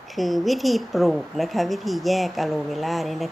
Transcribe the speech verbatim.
คือวิธีปลูกนะคะวิธีแยกอะโลเวล่านี่นะคะ